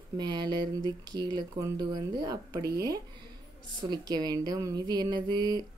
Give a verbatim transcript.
மேலே இருந்து கீழே கொண்டு வந்து அப்படியே சுழிக்க வேண்டும். இது என்னது?